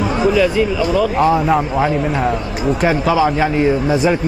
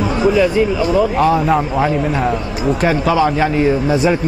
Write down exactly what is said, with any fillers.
كل هذه الامراض اه نعم اعاني منها، وكان طبعا يعني ما زالت